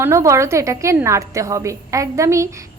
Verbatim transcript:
অনবরত এটাকে নাড়তে হবে, একদমই